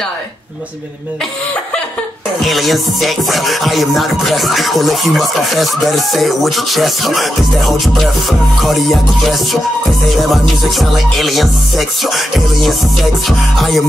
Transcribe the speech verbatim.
No. It must have been a minute. Alien sex, I am not impressed. Well, if you must confess, better say it with your chest. This that hold your breath, cardiac arrest. They say that my music sound like alien sex, alien sex. I am